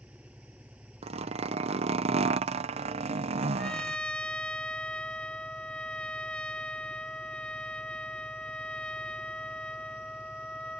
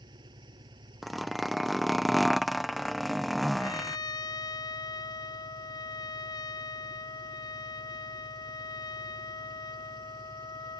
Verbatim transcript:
(no speech)